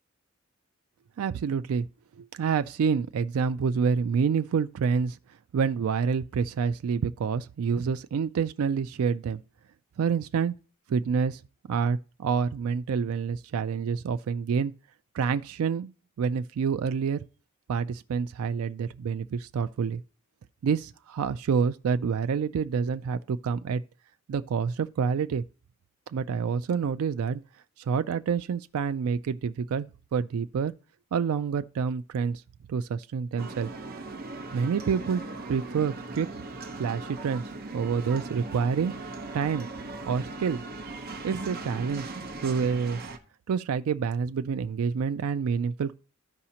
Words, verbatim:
Absolutely. I have seen examples where meaningful trends went viral precisely because users intentionally shared them. For instance, fitness, art, or mental wellness challenges often gain traction when a few earlier participants highlight their benefits thoughtfully. This ha- shows that virality doesn't have to come at the cost of quality. But I also noticed that short attention span make it difficult for deeper or longer term trends to sustain themselves. Many people prefer quick, flashy trends over those requiring time or skill. It's a challenge to, a, to strike a balance between engagement and meaningful